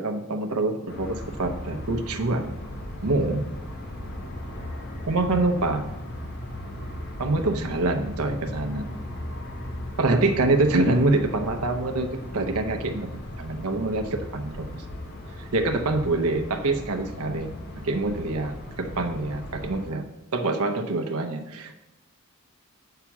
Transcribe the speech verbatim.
kamu, kamu terlalu berfokus kepada tujuanmu, kamu akan lupa kamu itu jalan coy ke sana. Perhatikan itu jalanmu di depan matamu, itu perhatikan kakimu, jangan kamu melihat ke depan terus. Ya ke depan boleh, tapi sekali-sekali kakimu dilihat, ke depan lihat, kakimu dilihat, atau waspada dua-duanya.